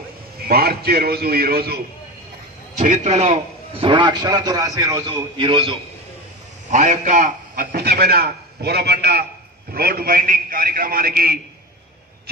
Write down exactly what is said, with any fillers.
మార్చే రోజు ఈ రోజు, చరిత్రలో స్వర్ణాక్షరాలతో రాసే రోజు ఈ రోజు. ఆ యొక్క అద్భుతమైన బోరబండ రోడ్ వైండింగ్ కార్యక్రమానికి